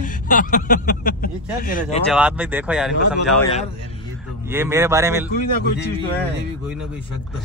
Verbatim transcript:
ये क्या कह रहा है? ये जवाब में देखो यार, इनको समझाओ यार। ये मेरे बारे में कोई ना कोई चीज तो है, कोई ना कोई शक तो